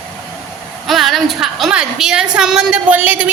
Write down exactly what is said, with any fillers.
ওমা ওরম ওমা বিড়াল সম্বন্ধে বললে তুমি